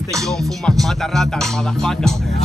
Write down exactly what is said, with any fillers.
Yo fumas mata ratas, motherfucker.